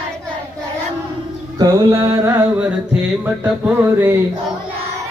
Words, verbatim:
कौलारावर थेंब टपोरे